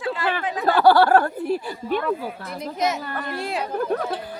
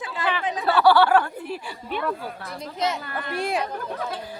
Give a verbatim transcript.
Oras si Bimbo ka.